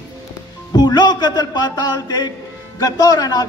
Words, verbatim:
भूलोक तल पाताल देख गतौर